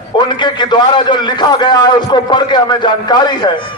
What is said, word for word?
उनके द्वारा जो लिखा गया है उसको पढ़ के हमें जानकारी है